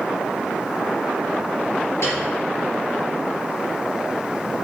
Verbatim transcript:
(no speech)